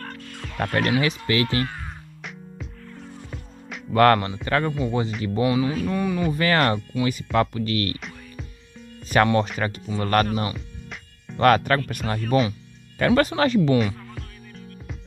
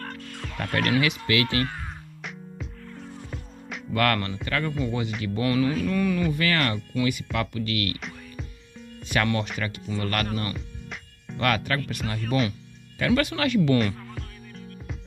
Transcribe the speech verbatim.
Tá perdendo respeito, hein? Vá, mano, traga com coisa de bom. Não, não, não venha com esse papo de se amostrar aqui pro meu lado, não. Vá, traga um personagem bom. Quero um personagem bom.